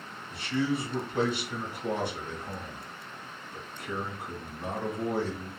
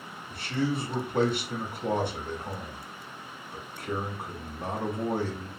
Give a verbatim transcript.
The shoes were placed in a closet at home, but Karen could not avoid